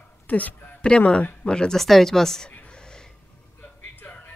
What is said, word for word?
То есть прямо может заставить вас